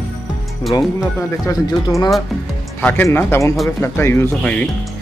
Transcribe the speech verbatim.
রঙগুলো আপনারা দেখতে পাচ্ছেন, যেহেতু ওনারা থাকেন না তেমনভাবে ফ্ল্যাটটা ইউজও হয়নি।